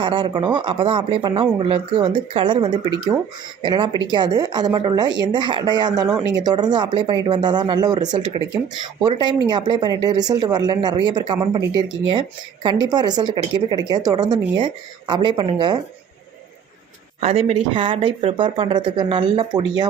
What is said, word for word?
ஹேராக இருக்கணும். அப்போ தான் அப்ளை பண்ணால் உங்களுக்கு வந்து கலர் வந்து பிடிக்கும், இல்லைனா பிடிக்காது. அது மட்டும் இல்லை, எந்த ஹேர் டையாக இருந்தாலும் நீங்கள் தொடர்ந்து அப்ளை பண்ணிட்டு வந்தால் தான் நல்ல ஒரு ரிசல்ட் கிடைக்கும். ஒரு டைம் நீங்கள் அப்ளை பண்ணிவிட்டு ரிசல்ட் வரலன்னு நிறைய பேர் கமெண்ட் பண்ணிகிட்டே இருக்கீங்க. கண்டிப்பாக ரிசல்ட் கிடைக்கவே கிடைக்காது. தொடர்ந்து நீங்கள் அப்ளை பண்ணுங்கள். அதேமாரி ஹேர் டை ப்ரிப்பேர் பண்ணுறதுக்கு நல்ல பொடியாக